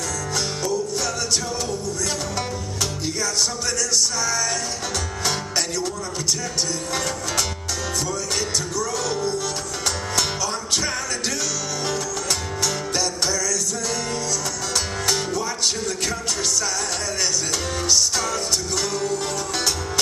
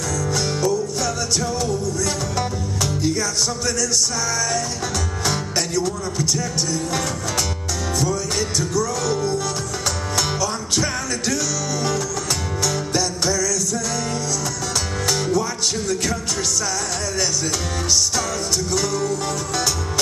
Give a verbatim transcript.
Old fella told me you got something inside and you want to protect it for it to grow. Oh, I'm trying to do that very thing, watching the countryside as it starts to glow.